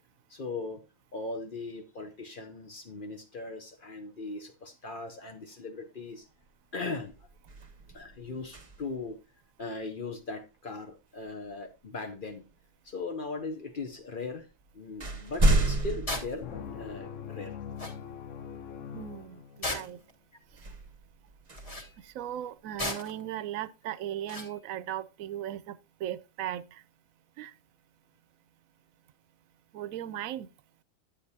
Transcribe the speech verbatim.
So all the politicians, ministers, and the superstars and the celebrities used to uh, use that car uh, back then. So nowadays it is rare, mm, but it's still there, uh, rare. Hmm, right. So, uh, knowing your luck, the alien would adopt you as a pa- pet. Would you mind?